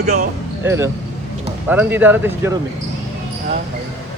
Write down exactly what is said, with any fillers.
Ayun o. Parang di darating si Jerome eh. Ha?